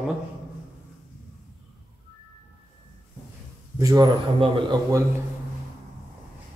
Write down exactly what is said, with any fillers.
بجوار الحمام الأول